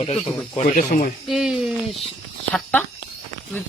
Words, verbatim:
কয়টার সময়? এই সাতটা